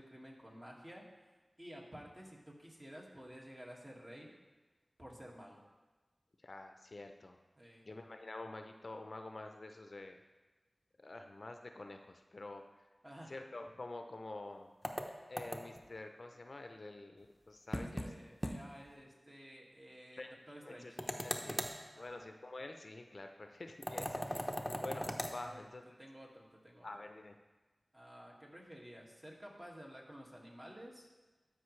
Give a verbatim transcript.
crimen con magia. Y aparte, si tú quisieras, podrías llegar a ser rey por ser mago. Ya, cierto. Sí. Yo me imaginaba un maguito, un mago más de esos de... ah, más de conejos, pero... Ajá. Cierto, como... como el mister ¿Cómo se llama? El del... Los Avengers. Ah, este... Eh, Doctor Strange. Bueno, si es como él, sí, claro, preferiría. Bueno, va, entonces... Te tengo otro, te tengo otro. A ver, dime. Uh, ¿Qué preferías? ¿Ser capaz de hablar con los animales